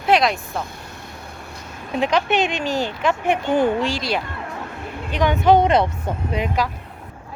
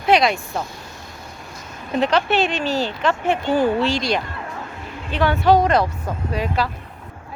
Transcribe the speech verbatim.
카페가 있어. 근데 카페 이름이 카페 공오일이야. 이건 서울에 없어. 왜일까?